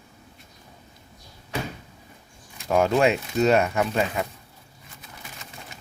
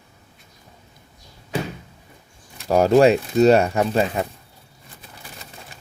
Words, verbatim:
ต่อด้วยเกลือครับเพื่อนครับ